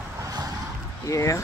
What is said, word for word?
Yeah.